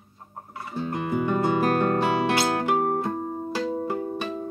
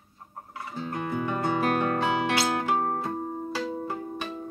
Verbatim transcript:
(no speech)